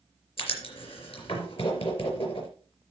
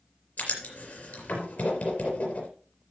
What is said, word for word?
(no speech)